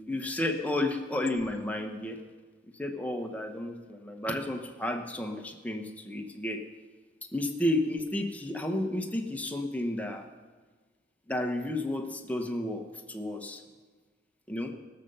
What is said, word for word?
you've said all, all in my mind here. You said all that almost in my mind, but I just want to add some things to it again. Mistake, mistake, I want, mistake is something that that reveals what doesn't work to us. You know,